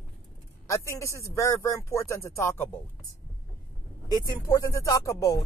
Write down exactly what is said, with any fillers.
I think this is very, very important to talk about. It's important to talk about